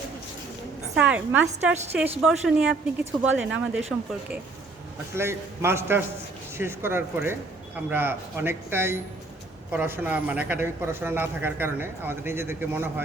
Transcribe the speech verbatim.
Sir, masters শেষ বর্ষ নিয়ে আপনি কিছু বলেন আমাদের সম্পর্কে। আসলে মাস্টার্স শেষ করার পরে আমরা অনেকটাই পড়াশোনা মানে একাডেমিক পড়াশোনা না থাকার কারণে আমাদের নিজেদেরকে মনে হয়